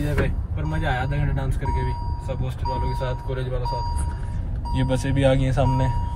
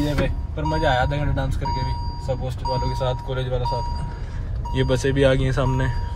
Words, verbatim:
पे, पर मजा आया आधा घंटा डांस करके भी, सब हॉस्टल वालों के साथ, कॉलेज वालों के साथ। ये बसें भी आ गई हैं सामने।